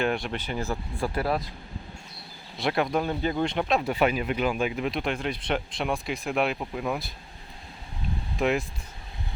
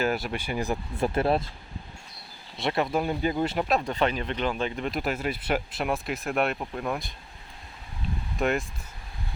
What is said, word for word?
żeby się nie zatyrać. Rzeka w dolnym biegu już naprawdę fajnie wygląda i gdyby tutaj zrobić prze, przenoskę i sobie dalej popłynąć, to jest